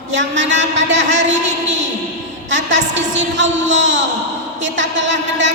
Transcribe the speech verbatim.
yang mana pada hari ini atas izin Allah kita telah mendapat